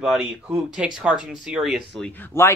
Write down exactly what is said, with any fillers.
Everybody who takes cartoons seriously. Like